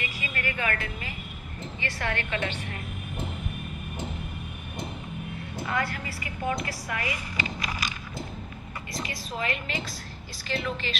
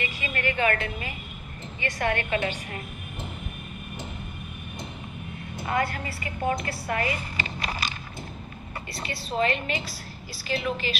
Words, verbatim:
देखिए मेरे गार्डन में ये सारे कलर्स हैं। आज हम इसके पॉट के साइज, इसके सॉइल मिक्स, इसके लोकेशन